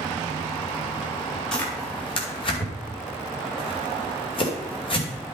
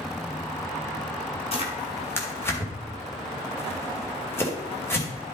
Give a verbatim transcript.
(no speech)